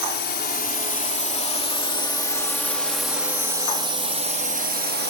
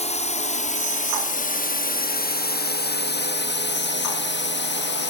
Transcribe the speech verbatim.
(no speech)